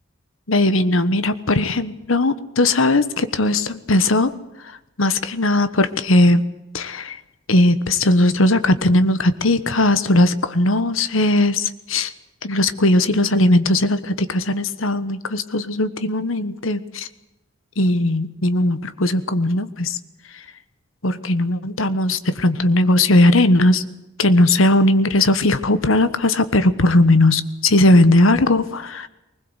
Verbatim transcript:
Baby, no, mira, por ejemplo, tú sabes que todo esto empezó más que nada porque eh, pues nosotros acá tenemos gaticas, tú las conoces, los cuidos y los alimentos de las gaticas han estado muy costosos últimamente y mi mamá propuso como no, pues, ¿por qué no montamos de pronto un negocio de arenas? Que no sea un ingreso fijo para la casa, pero por lo menos si se vende algo